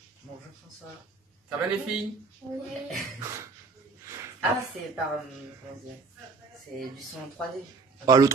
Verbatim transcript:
Bonjour François. Ça va les filles? Oui. Ah, c'est par... comment dire? C'est du son trois D. Ah, le